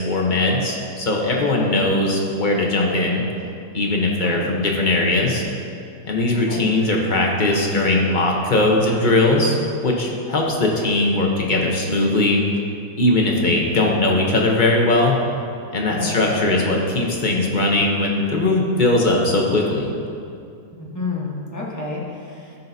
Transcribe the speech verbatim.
or meds, so everyone knows where to jump in, even if they're from different areas. And these routines are practiced during mock codes and drills, which helps the team work together smoothly, even if they don't know each other very well. And that structure is what keeps things running when the room fills up so quickly. Hmm. Okay.